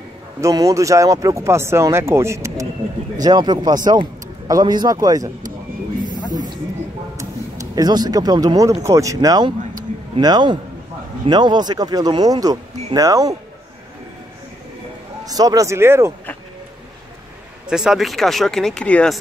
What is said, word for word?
do mundo já é uma preocupação, né, coach? Já é uma preocupação? Agora me diz uma coisa. Eles vão ser campeão do mundo, coach? Não? Não? Não vão ser campeão do mundo? Não? Só brasileiro? Você sabe que cachorro é que nem criança.